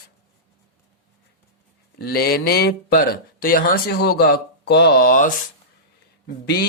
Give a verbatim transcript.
लेने पर, तो यहां से होगा कॉस बी